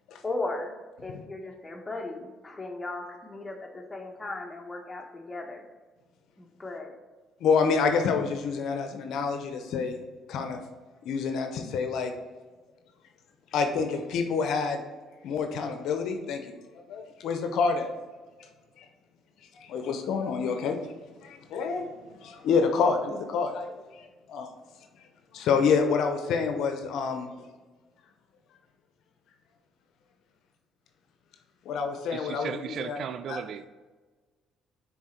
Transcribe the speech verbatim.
Or if you're just their buddy, then y'all meet up at the same time and work out together. But well, I mean, I guess I was just using that as an analogy to say, kind of using that to say, like, I think if people had more accountability, thank you. Where's the card at? Wait, what's going on? You okay? Yeah, the card. Where's the card? Oh. So yeah, what I was saying was, um, what I was saying. You, what said, I was you said accountability.